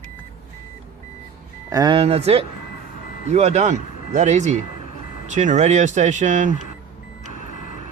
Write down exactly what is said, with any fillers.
And that's it. You are done. That easy. Tune a radio station.